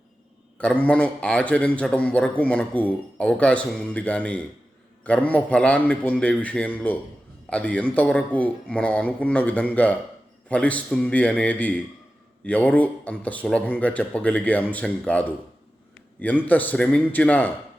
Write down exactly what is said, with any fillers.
కర్మను ఆచరించడం వరకు మనకు అవకాశం ఉంది, కానీ కర్మ ఫలాన్ని పొందే విషయంలో అది ఎంతవరకు మనం అనుకున్న విధంగా ఫలిస్తుంది అనేది ఎవరు అంత సులభంగా చెప్పగలిగే అంశం కాదు. ఎంత శ్రమించినా